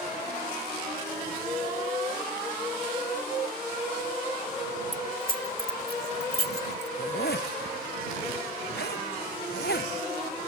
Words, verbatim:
(no speech)